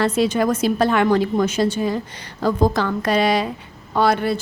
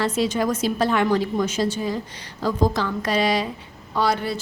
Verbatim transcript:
यहाँ से जो है वो सिंपल हार्मोनिक मोशन जो है वो काम कर रहा है और